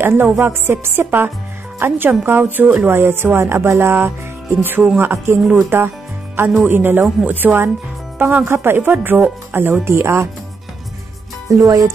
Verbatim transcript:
an lo wak sep sepa an chamkau chu luaya chuan abala inchunga aking luta anu inalo mu chuan pangang kha pai wat ro alo ti a luaya